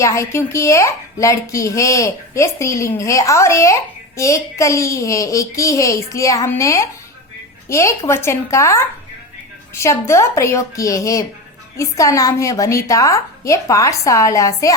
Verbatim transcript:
क्या है, क्योंकि ये लड़की है, ये स्त्रीलिंग है और ये एक कली है, एक ही है, इसलिए हमने एक वचन का शब्द प्रयोग किए हैं। इसका नाम है वनिता। ये पाठशाला से